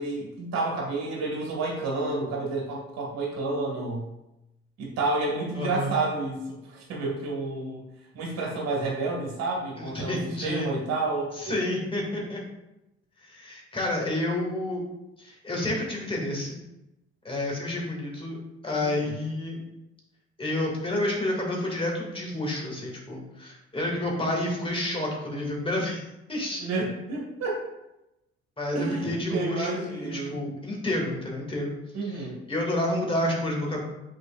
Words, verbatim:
ele pintava o cabelo, ele usa o moicano, o cabelo dele corta, corta o moicano e tal. E é muito Aham. engraçado isso, porque é meio que um, uma expressão mais rebelde, sabe? Contra o sistema Entendi. e tal. Sim. Cara, eu eu sempre tive interesse. É, eu sempre achei bonito. Aí eu, a primeira vez que eu pintei o cabelo foi direto de roxo, assim, tipo. Eu lembro que meu pai ficou em choque quando ele viu a primeira vez. Mas eu pintei de Eu roxo e, imagino. tipo, inteiro, entendeu? Inteiro. Uhum. E eu adorava mudar as cores do meu cabelo.